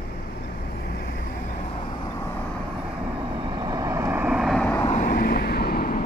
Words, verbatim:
(no speech)